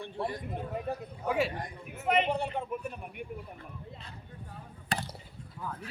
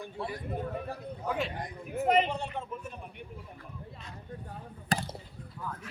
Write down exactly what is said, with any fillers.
okay